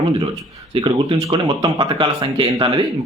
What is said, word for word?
జరగవచ్చు. సో ఇక్కడ గుర్తుంచుకొని మొత్తం పథకాల సంఖ్య ఎంత అనేది